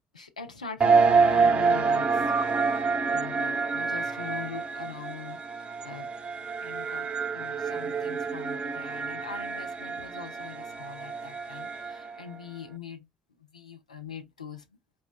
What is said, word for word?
At starting, we just you know look around uh, and got uh, some things from there. And our investment was also very small at that time, and we made we uh, made those